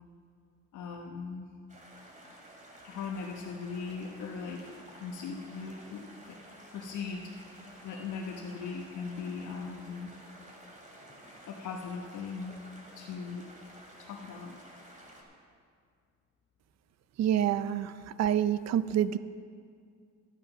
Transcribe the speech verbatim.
um, how negativity or like conceived, perceived that negativity can be um, a positive thing to talk about. Yeah, I completely